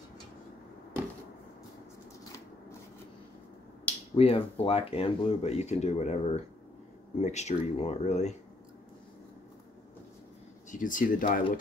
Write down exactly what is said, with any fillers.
We have black and blue, but you can do whatever mixture you want, really. So you can see the die looks